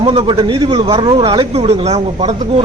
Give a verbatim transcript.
சம்பந்தப்பட்ட நீதிபதி வரணும், ஒரு அழைப்பு விடுங்களேன். உங்க படத்துக்கு